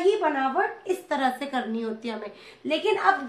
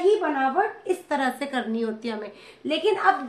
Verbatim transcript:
ही बनावट इस तरह से करनी होती है हमें। लेकिन अब